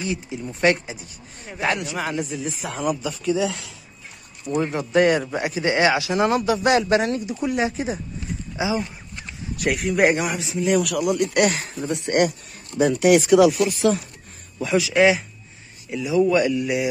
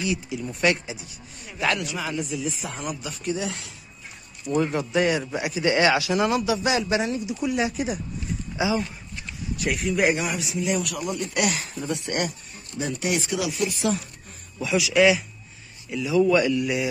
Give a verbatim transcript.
المفاجأة دي. تعالوا يا جماعة ننزل، لسه هنضف كده وبتضير بقى كده ايه عشان انضف بقى البرانيك دي كلها كده اهو. شايفين بقى يا جماعة بسم الله ما شاء الله لقيت ايه، انا بس ايه بنتهز كده الفرصة وحوش ايه اللي هو اللي